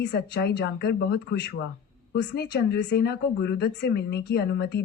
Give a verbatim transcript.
की सच्चाई जानकर बहुत खुश हुआ। उसने चंद्रसेना को गुरुदत्त से मिलने की अनुमति